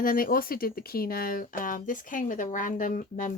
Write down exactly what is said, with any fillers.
And then they also did the keynote. Um, this came with a random member